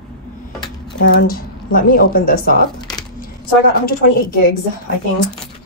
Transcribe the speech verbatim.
And let me open this up. So I got one hundred twenty-eight gigs. I think